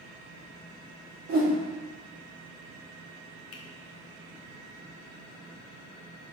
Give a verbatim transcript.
(no speech)